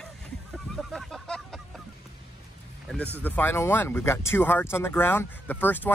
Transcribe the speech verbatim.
And this is the final one. We've got two hearts on the ground. The first one